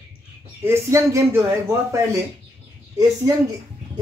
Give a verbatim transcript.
Asian game जो है वह पहले एशियन